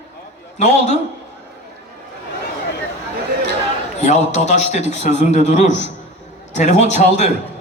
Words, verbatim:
Ne oldu? Ya dadaş dedik, sözünde durur. Telefon çaldı.